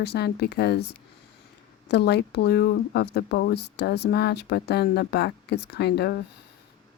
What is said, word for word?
percent because the light blue of the bows does match, but then the back is kind of